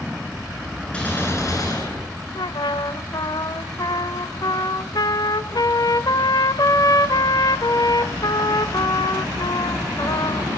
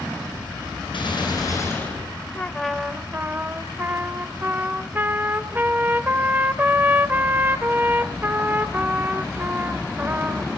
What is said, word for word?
(no speech)